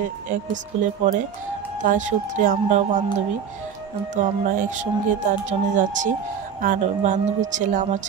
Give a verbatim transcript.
এক স্কুলে পড়ে, তার সূত্রে আমরাও বান্ধবী। তো আমরা একসঙ্গে তার জন্য যাচ্ছি। আর বান্ধবীর ছেলে আমার